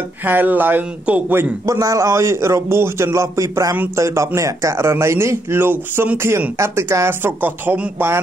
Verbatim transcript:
hai làng cột bình bất na oi rồi bua chân lo pi pram từ đập nè cả này ní lục xâm khiêng Attica sọc thom ban